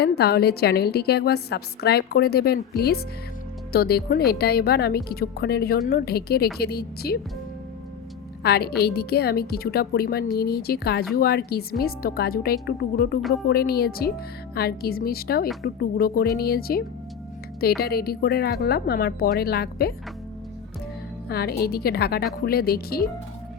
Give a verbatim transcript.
তাহলে চ্যানেলটিকে একবার সাবস্ক্রাইব করে দেবেন প্লিজ। তো দেখুন এটা এবার আমি কিছুক্ষণের জন্য ঢেকে রেখে দিচ্ছি। আর এই দিকে আমি কিছুটা পরিমাণ নিয়ে নিয়েছি কাজু আর কিশমিশ। তো কাজুটা একটু টুকরো টুকরো করে নিয়েছি আর কিশমিশটাও একটু টুকরো করে নিয়েছি। তো এটা রেডি করে রাখলাম, আমার পরে লাগবে। আর এইদিকে ঢাকাটা খুলে দেখি